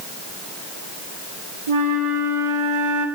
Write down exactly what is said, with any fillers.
(no speech)